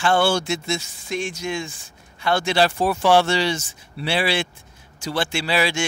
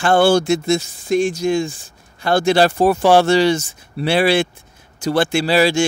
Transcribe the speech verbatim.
How did the sages, how did our forefathers merit to what they merited?